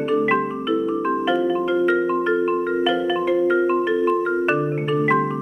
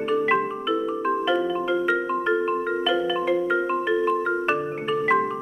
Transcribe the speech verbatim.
(no speech)